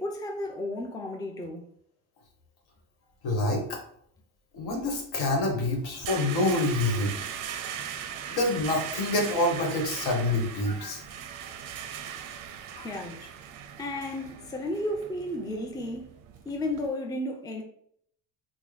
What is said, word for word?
Foods have their own comedy too. Like when the scanner beeps for no reason. There's nothing at all, but it suddenly beeps. Right. And suddenly you feel guilty even though you didn't do anything.